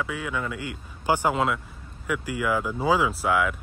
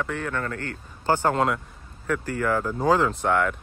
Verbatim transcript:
happy and they're gonna eat. Plus I wanna hit the, uh, the northern side